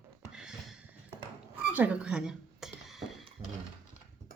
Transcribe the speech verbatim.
Dobrego, kochanie.